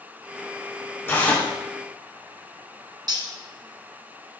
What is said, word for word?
(no speech)